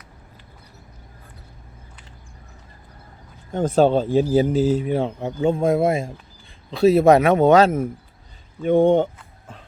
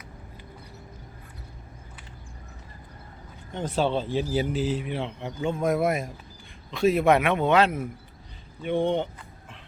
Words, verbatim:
ถ้ามันเศร้าก็เย็นเย็นดีพี่น้องครับลมไว้ๆครับคืออยู่บ้านเฮาเมื่อวานอยู่